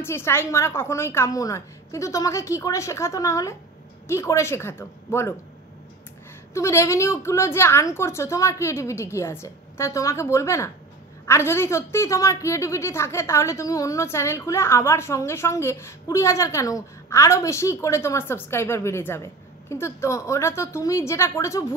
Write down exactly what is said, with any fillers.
Style মারা কখনোই কাম্য নয়, কিন্তু তোমাকে কি করে শেখাতো? না হলে কি করে শেখাতো বলো? তুমি রেভিনিউগুলো যে আর্ন করছো, তোমার ক্রিয়েটিভিটি কি আছে? তাহলে তোমাকে বলবে না? আর যদি সত্যিই তোমার ক্রিয়েটিভিটি থাকে তাহলে তুমি অন্য চ্যানেল খুলে আবার সঙ্গে সঙ্গে কুড়ি হাজার কেন আরও বেশি করে তোমার সাবস্ক্রাইবার বেড়ে যাবে। কিন্তু ওটা তো তুমি যেটা করেছো